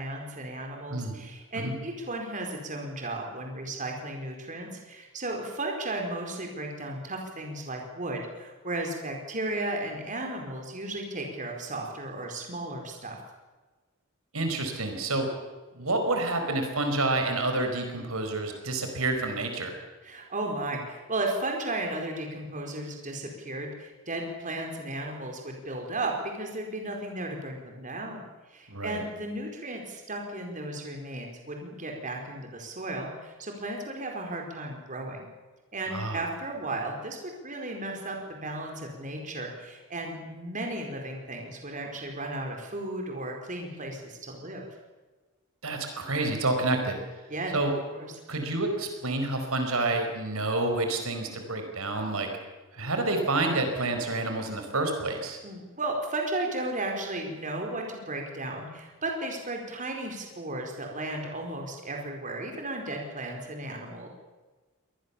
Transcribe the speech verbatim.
plants and animals, and each one has its own job when recycling nutrients. So, fungi mostly break down tough things like wood, whereas bacteria and animals usually take care of softer or smaller stuff. Interesting. So, what would happen if fungi and other decomposers disappeared from nature? Oh my. Well, if fungi and other decomposers disappeared, dead plants and animals would build up because there'd be nothing there to bring them down. And Right. the nutrients stuck in those remains wouldn't get back into the soil, so plants would have a hard time growing. And after a Ah, while, this would really mess up the balance of nature, and many living things would actually run out of food or clean places to live. that's crazy. It's all connected. Yeah, of So, course. could you explain how fungi know which things to break down? Like, how do they find dead plants or animals in the first place? Mm. Well, fungi don't actually know what to break down, but they spread tiny spores that land almost everywhere, even on dead plants and animals.